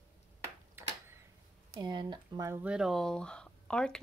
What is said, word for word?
in my little arc